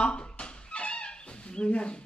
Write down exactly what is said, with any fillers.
好，你说一下。